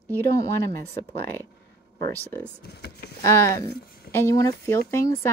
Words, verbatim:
You don't want to misapplied verses. Um, and you want to feel things